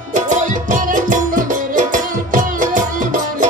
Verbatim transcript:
(no speech)